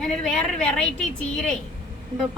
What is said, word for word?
ഞാനൊരു വേറൊരു വെറൈറ്റി ചീരേ